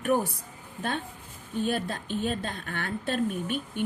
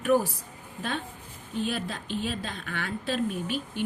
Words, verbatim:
Rose. The ear, the ear, the answer may be